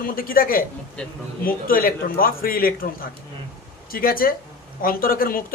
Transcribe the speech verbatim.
মধ্যে কি থাকে মুক্ত ইলেকট্রন বা ফ্রি ইলেকট্রন থাকে ঠিক আছে অন্তরকের মুক্ত